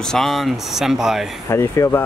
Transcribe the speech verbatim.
Busan Senpai. How do you feel about